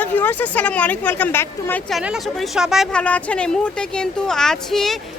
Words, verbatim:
Viewers আসসালামু আলাইকুম, welcome back to my channel. আশা করি সবাই ভালো আছেন। এই মুহূর্তে কিন্তু আছি